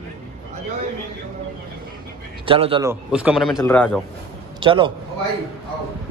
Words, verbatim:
चलो चलो उस कमरे में चल रहा है, आ जाओ चलो भाई आओ।